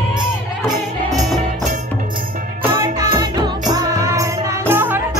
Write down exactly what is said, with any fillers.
(no speech)